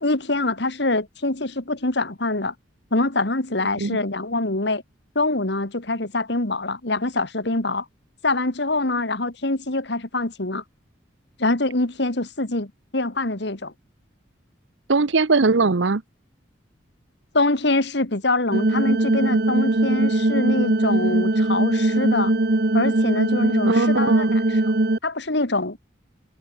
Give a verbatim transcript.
一天啊，它是天气是不停转换的，可能早上起来是阳光明媚，中午呢就开始下冰雹了，两个小时的冰雹，下完之后呢，然后天气又开始放晴了，然后就一天就四季变换的这种。冬天会很冷吗？冬天是比较冷，他们这边的冬天是那种潮湿的，而且呢就是那种湿哒哒的哦，感受，它不是那种